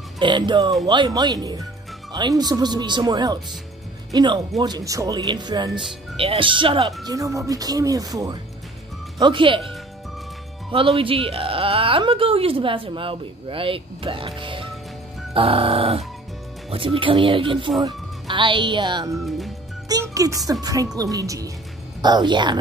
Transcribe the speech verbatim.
And, uh, why am I in here? I'm supposed to be somewhere else. You know, watching Charlie and Friends. Yeah, shut up. You know what we came here for. Okay. Well, Luigi, uh, I'm gonna go use the bathroom. I'll be right back. Uh, what did we come here again for? I, um, think it's the prank Luigi. Oh, yeah,